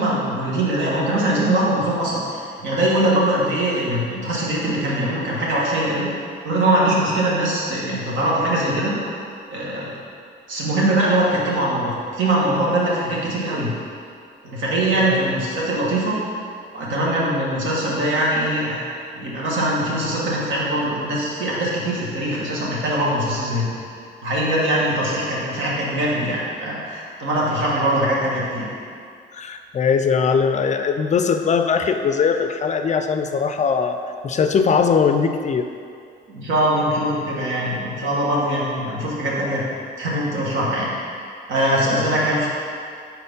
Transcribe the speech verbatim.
موجودين لله. هو كمان سنتين وراحوا منصوره اصلا. يعني ده يقول لك برضه قد ايه تحس بنت اللي كان بيعمله كان حاجه وحشيه جدا، ولكن هو ما عندوش مشكله الناس يعني تتعرض لحاجه زي كده. آه، بس المهم بقى ان هو كان على الموضوع كتيم على الموضوع بلغ في حاجات كتير قوي. فهي يعني كان من المسلسلات اللطيفه، واتمنى ان المسلسل ده يعني يبقى مثلا في مسلسلات تانيه بتتعمل برضه، ناس في احداث كتير في التاريخ اساسا محتاجه برضه مسلسل زي ده. حقيقي بجد يعني ترشيح كان فعلا كان جامد يعني. اتمنى ترشح لي برضه حاجات تانيه كتير. ماشي يا معلم، انبسط بقى باخر جزئيه في الحلقه دي عشان بصراحه مش هتشوف عظمه من دي كتير. ان شاء الله نشوف كده يعني، ان شاء الله برضه يعني نشوف حاجات تانيه تحب ترشحها يعني. آه، استاذنك امشي.